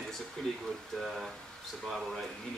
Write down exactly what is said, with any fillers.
It's a pretty good uh, survival rate in India.